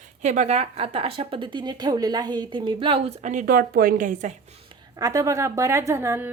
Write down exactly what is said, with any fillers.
हे बघा आता अशा पद्धतीने ठेवलेलं आहे. इथे मी ब्लाऊज आणि डॉट पॉइंट घ्यायचा आहे. आता बघा बऱ्याच जणांना